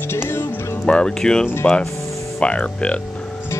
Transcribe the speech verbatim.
Barbecuing by fire pit.